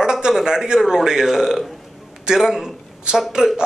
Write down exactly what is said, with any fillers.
படத்தில் நடிகர்களுடைய திறன் சற்று